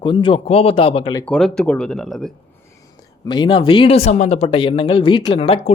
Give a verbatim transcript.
கொஞ்சம் கோபதாபங்களை குறைத்து கொள்வது நல்லது. மெயினாக வீடு சம்மந்தப்பட்ட எண்ணங்கள், வீட்டில் நடக்க